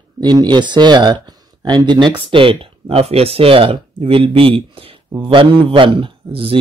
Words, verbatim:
in S A R, and the next state of S A R will be one one zero.